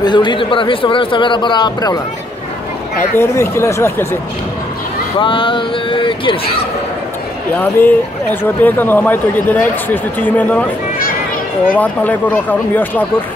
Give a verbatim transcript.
Þú lítur bara fyrst og fremst að vera bara brjálaður. Þetta er virkilega svekkelsi. Hvað uh, gerist? Já, við eins og við byggjum og það mætu ekki til leiks fyrstu tíu mínútur og varnarleikur okkar mjög slakur.